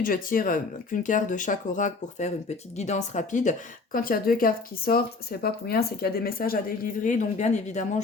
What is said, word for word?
Je tire euh, qu'une carte de chaque oracle pour faire une petite guidance rapide. Quand il y a deux cartes qui sortent, c'est pas pour rien, c'est qu'il y a des messages à délivrer. Donc bien évidemment,